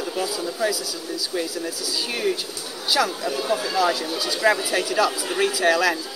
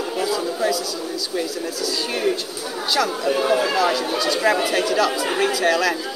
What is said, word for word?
the bottom, the process has been squeezed, and there's this huge chunk of the profit margin which has gravitated up to the retail end.